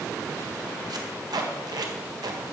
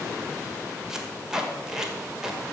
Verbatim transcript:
(no speech)